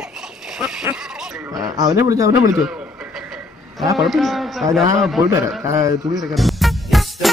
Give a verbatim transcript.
അവനെ വിളിച്ചു അവനെ വിളിച്ചു ആ കുഴപ്പമില്ല. ഞാൻ പോയിട്ട് വരാം തുണി എടുക്കാൻ.